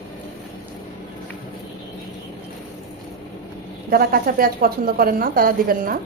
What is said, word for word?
যারা কাঁচা পেঁয়াজ পছন্দ করেন না তারা দিবেন না।